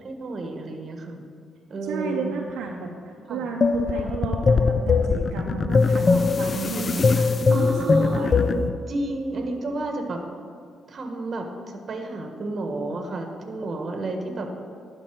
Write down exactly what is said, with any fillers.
ให้หน่อยอะไรอย่างเงี้ยค่ะเออใช่เลยถ้าผ่านแบบเวค่ะลาคนไทยเขาร้องกันแบบงานศิลปกรรมอะถ้าผ่านสองครั้งมันจะผ่านอ๋อสบายจริงอันนี้ก็ว่าจะแบบทำแบบจะไปหาคุณหมออะค่ะคุณหมออะไรที่แบบ